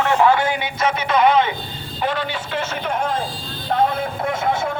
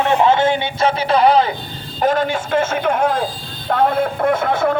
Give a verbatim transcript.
কোনোভাবেই নির্যাতিত হয়, কোনো নিষ্পেষিত হয়, তাহলে প্রশাসন